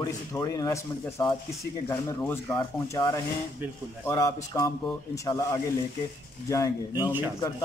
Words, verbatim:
थोड़ी सी थोड़ी इन्वेस्टमेंट के साथ किसी के घर में रोज़गार पहुंचा रहे हैं। बिल्कुल। और आप इस काम को इंशाल्लाह आगे लेके जाएंगे। मैं उम्मीद करता